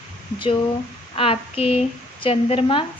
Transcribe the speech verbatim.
जो आपके चंद्रमा